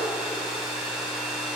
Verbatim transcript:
(no speech)